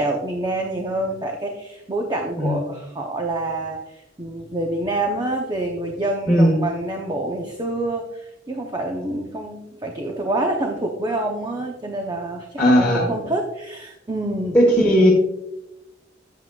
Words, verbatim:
ở miền Nam nhiều hơn, tại cái bối cảnh của ừ. họ là về miền Nam á, về người dân ừ. đồng bằng Nam Bộ ngày xưa, chứ không phải không phải kiểu thật quá là thân thuộc với ông á, cho nên là chắc à. là cũng không thích. Ừ. Thế thì